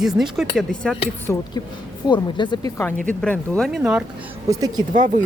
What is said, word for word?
Зі знижкою п'ятдесят відсотків. Форми для запікання від бренду Ламінарк. Ось такі два види.